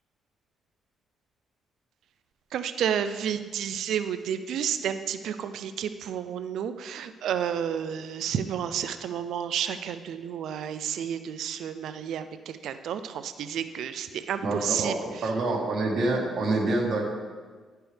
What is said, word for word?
Comme je t'avais disais au début, c'était un petit peu compliqué pour nous. Heu, c'est bon, à un certain moment, chacun de nous a essayé de se marier avec quelqu'un d'autre. On se disait que c'était Non, impossible. oh, pardon, on est bien on est bien d'ac